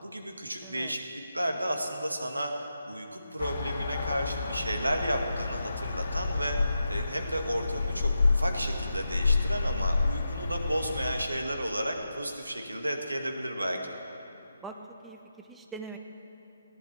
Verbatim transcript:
Bu gibi küçük Evet. değişiklikler de aslında sana uyku problemine karşı bir şeyler yaptığını hatırlatan ve e, hem de ortamı çok ufak şekilde değiştiren ama uykunu da bozmayan şeyler olarak pozitif şekilde etki edebilir belki. Bak çok iyi fikir. Hiç denemedim.